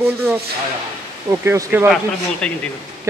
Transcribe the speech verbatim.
बोल रहे हो आप? ओके, उसके बाद बोलते हैं हिंदी में।